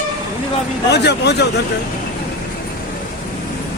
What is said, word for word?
पहुंचो पहुंचो उधर से।